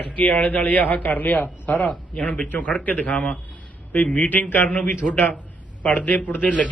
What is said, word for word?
ਕੇ ਆਲੇ ਦੁਆਲੇ ਆਹ ਕਰ ਲਿਆ ਸਾਰਾ, ਜੇ ਹੁਣ ਵਿੱਚੋਂ ਖੜ ਕੇ ਦਿਖਾਵਾਂ ਵੀ ਮੀਟਿੰਗ ਕਰਨ ਨੂੰ ਵੀ ਤੁਹਾਡਾ ਪੜਦੇ ਪੁੜਦੇ ਲੱਗੇ